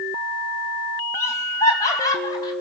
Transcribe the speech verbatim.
(no speech)